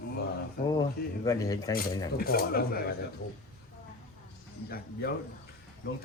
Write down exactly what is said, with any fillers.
โอ้ยก็เห็นใครเห็นน่ะก็ก่อนแล้วมันจะทุบเดี๋ยว